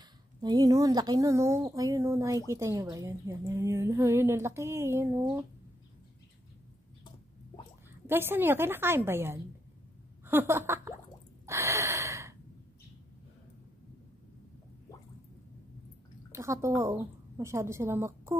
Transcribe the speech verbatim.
Ayun o, ang laki nun o. Ayun o, nakikita nyo ba? Yan, yan, yan, yan. Ayun, ang laki. Yan o. Guys, ano yan? Kinakain ba yan? Nakakatuwa o. Masyado sila maku.